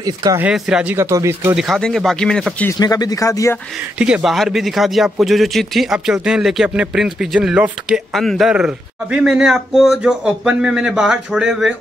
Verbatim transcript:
इसका है सिराजी का, तो अभी इसको दिखा देंगे। बाकी मैंने सब चीज़ इसमें का भी दिखा दिया, ठीक है, बाहर भी दिखा दिया आपको जो जो चीज़ थी। अब चलते हैं लेके अपने प्रिंस पिजन लॉफ्ट के अंदर। अभी मैंने आपको जो ओपन में मैंने बाहर छोड़े हुए